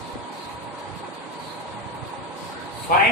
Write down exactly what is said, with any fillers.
Find